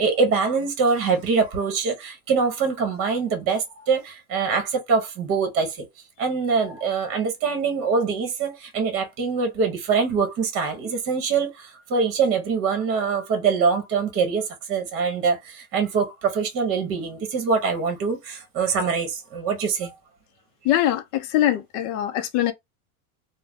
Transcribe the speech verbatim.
A, a balanced or hybrid approach can often combine the best uh, accept of both, I say. And uh, uh, understanding all these and adapting uh, to a different working style is essential for each and everyone uh, for their long term career success and uh, and for professional well being. This is what I want to uh, summarize. What you say? Yeah, yeah, excellent uh, explanation.